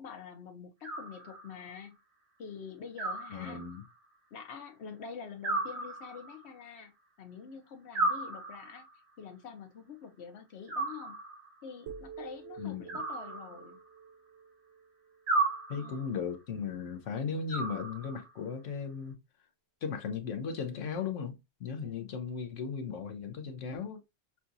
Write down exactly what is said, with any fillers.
bảo là mà một tác phẩm nghệ thuật mà. Thì bây giờ Ờ, hả, đã lần đây là lần đầu tiên Lisa đi Met Gala, và nếu như không làm cái gì độc lạ á, thì làm sao mà thu hút được giới báo chí, đúng không? Thì nó cái đấy nó hợp lý quá ừ. trời rồi. Thấy Ừ. cũng được nhưng mà phải nếu như mà cái mặt của cái cái mặt hình như vẫn có trên cái áo đúng không, nhớ hình như trong nguyên kiểu nguyên bộ thì vẫn có trên cái áo á.